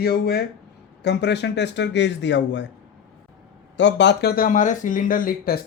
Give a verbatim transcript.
दिया हुआ है, कंप्रेशन टेस्टर गेज दिया हुआ है। तो अब बात करते हैं हमारे सिलेंडर लीक टेस्ट